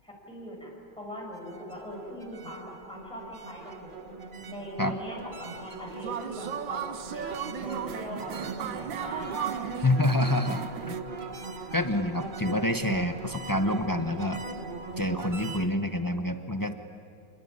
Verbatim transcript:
แฮปปี้อยู่นะเพราะว่าหนูรู้สึกว่าเออพี่มีความแบบความชอบคล้ายๆกันในแง่ของการงานที่แบบก็ดีครับถือว่าได้แชร์ประสบการณ์ร่วมกันแล้วก็เจอคนที่คุยเรื่องในกันได้มันก็มันก็